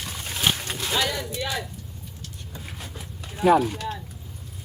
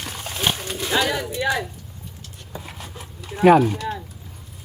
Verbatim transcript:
Yan.